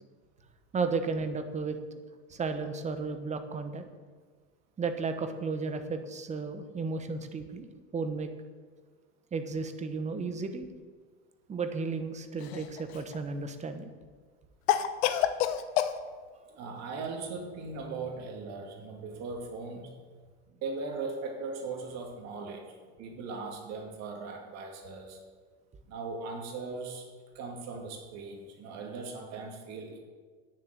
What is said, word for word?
Now they can end up with silence or uh, block contact. That lack of closure affects uh, emotions deeply. Won't make exist, you know, easily, but healing still takes efforts and understanding. Uh, I also think about elders. You know, before phones, they were respected sources of knowledge. People ask them for advices. Now answers come from the screens. You know, elders sometimes feel